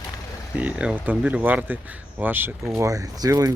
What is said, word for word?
І автомобіль вартий вашої уваги. Ціленький.